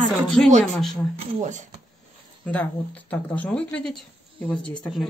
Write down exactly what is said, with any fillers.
А, сооружение вот, наше. Вот. Да, вот так должно выглядеть. И вот здесь так мы